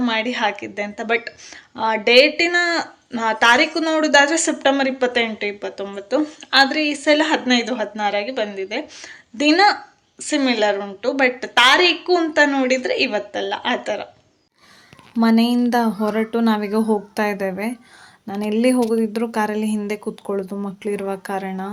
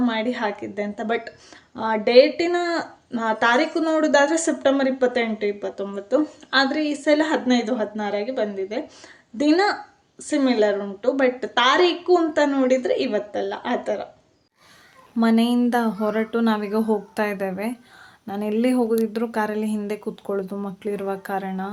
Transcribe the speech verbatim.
ಮಾಡಿ ಹಾಕಿದ್ದೆ ಅಂತ. ಬಟ್ ಡೇಟಿನ ತಾರೀಕು ನೋಡೋದಾದರೆ ಸೆಪ್ಟೆಂಬರ್ ಇಪ್ಪತ್ತೆಂಟು ಇಪ್ಪತ್ತೊಂಬತ್ತು, ಆದರೆ ಈ ಸಲ ಹದಿನೈದು ಹದಿನಾರಾಗಿ ಬಂದಿದೆ. ದಿನ ಸಿಮಿಲರ್ ಉಂಟು, ಬಟ್ ತಾರೀಕು ಅಂತ ನೋಡಿದರೆ ಇವತ್ತಲ್ಲ ಆ ಥರ. ಮನೆಯಿಂದ ಹೊರಟು ನಾವೀಗ ಹೋಗ್ತಾ ಇದ್ದೇವೆ. ನಾನು ಎಲ್ಲಿ ಹೋಗೋದಿದ್ರು ಕಾರಲ್ಲಿ ಹಿಂದೆ ಕೂತ್ಕೊಳ್ಳೋದು, ಮಕ್ಕಳಿರುವ ಕಾರಣ.